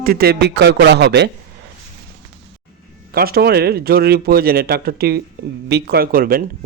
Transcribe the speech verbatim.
ভিত্তিতে বিক্রয় করা হবে। কাস্টমারের জরুরি প্রয়োজনে ট্রাক্টরটি বিক্রয় করবেন।